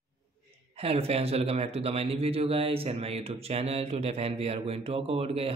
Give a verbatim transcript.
Hello fans, welcome back to the my new video guys and my YouTube channel. Today fan we are going to talk about guys